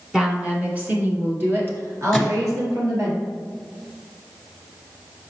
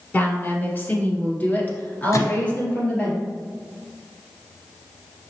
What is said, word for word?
Damn them if singing will do it. I'll raise them from the bed.